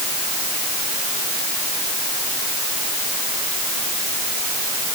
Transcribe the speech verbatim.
(no speech)